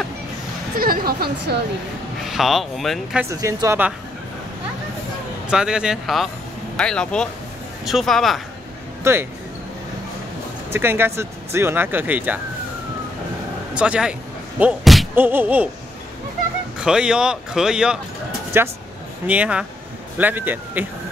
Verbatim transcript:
这个很好放车里。好，我们开始先抓吧。啊、抓这个先。好，来，老婆，出发吧。对，这个应该是只有那个可以夹。抓起来。哦哦哦哦，可以哦，可以哦。Just 捏哈 ，left 一点，哎。